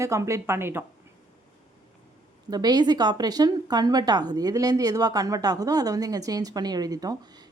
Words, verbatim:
Complete பண்ணிட்டோம். இந்த பேசிக் operation convert ஆகுது, எதுலேருந்து எதுவாக கன்வெர்ட் ஆகுதோ அதை வந்து இங்கே சேஞ்ச் பண்ணி எழுதிட்டோம்.